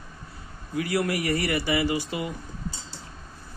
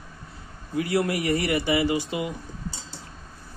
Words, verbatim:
Video में यही रहता है दोस्तों।